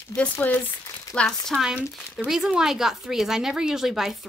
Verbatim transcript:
This was last time. The reason why I got three is I never usually buy three.